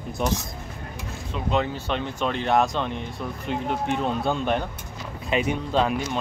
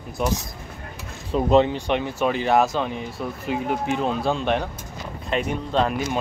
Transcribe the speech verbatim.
just so गर्मी सर्मी चढिरहेछ अनि यसो चुइलो पिरो हुन्छ नि त हैन खाइदिनु त हान्दिम